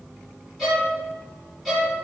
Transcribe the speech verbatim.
(no speech)